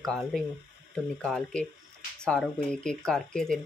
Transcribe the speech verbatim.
निकाल रही हूँ। तो निकाल के सारों को एक एक करके